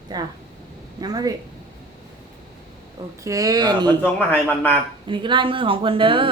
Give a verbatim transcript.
จ้ะยังไม่พี่โอเคนี่มันทรงมาให้มันมาอันนี้คือลายมือของเพิ่นเด้อ